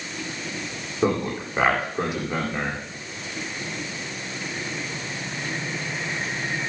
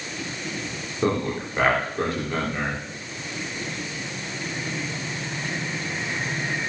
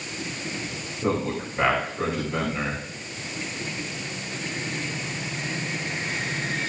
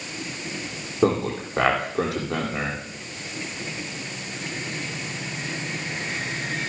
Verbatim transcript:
Doesn't look fat, but it's in there.